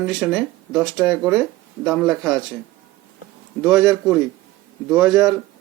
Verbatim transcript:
কন্ডিশনে দশ টাকা করে দাম লেখা আছে। দু হাজার কুড়ি দু হাজার